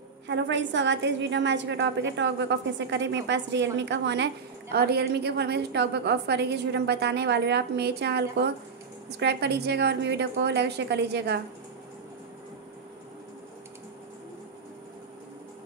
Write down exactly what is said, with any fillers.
Hello friends, स्वागत है इस वीडियो में। आज का टॉपिक है टॉक बैक ऑफ कैसे करें। मेरे पास रियलमी का फ़ोन है और रियलमी के फ़ोन में टॉक बैक ऑफ करेंगे इस वीडियो में बताने वाले हैं। आप मेरे चैनल को सब्सक्राइब कर लीजिएगा और मेरे वीडियो को लाइक शेयर कर लीजिएगा।